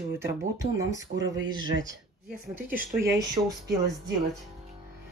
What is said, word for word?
Работу, нам скоро выезжать. Смотрите, что я еще успела сделать.